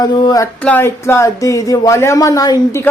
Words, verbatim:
అది అట్లా ఇట్లా అది ఇది వాళ్ళేమన్నా ఇంటికి